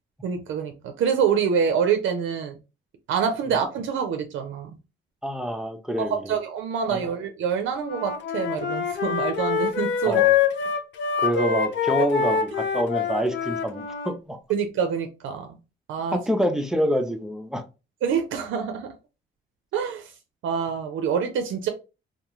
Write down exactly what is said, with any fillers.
그니까, 그니까. 그래서 우리 왜 어릴 때는 안 아픈데 아픈 척하고 이랬잖아. 아 어 그래, 그래. 갑자기 "엄마 나 어. 열 열 나는 것 같아." 막 이러면서 말도 안 되는 소리. 어. 그래서 막 병원 가고 갔다 오면서 아이스크림 사 먹고. 그니까, 그니까. 아 학교 진짜. 가기 싫어 가지고. 그니까. 아 우리 어릴 때 진짜